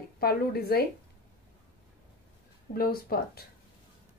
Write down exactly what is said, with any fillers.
pallu design, blouse part.